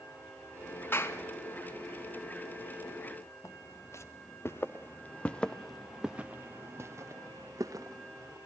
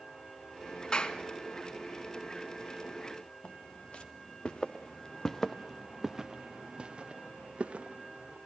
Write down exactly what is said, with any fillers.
(no speech)